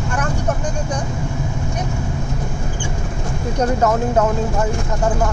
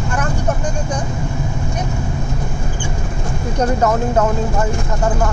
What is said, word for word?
आराम से करने देते हैं, क्योंकि अभी डाउनिंग डाउनिंग भाई खतरनाक